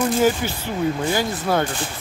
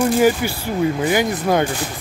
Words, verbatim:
неописуемо. Я не знаю, как это